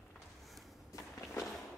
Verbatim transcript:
(no speech)